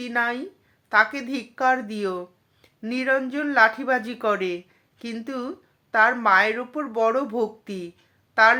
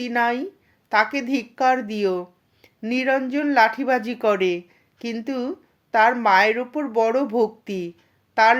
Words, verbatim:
নাই তাকে ধিক্কার দিও। নিরঞ্জন লাঠিবাজি করে, কিন্তু তার মায়ের ওপর বড় ভক্তি। তার